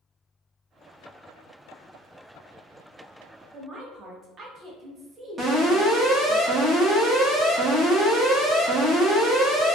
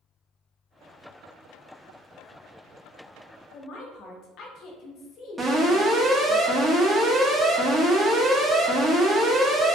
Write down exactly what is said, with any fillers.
For my part, I can't conceive.